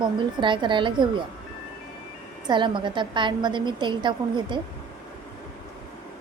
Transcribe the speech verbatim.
बोंबील fry करायला घेऊया. चला मग आता पॅनमध्ये मी तेल टाकून घेते.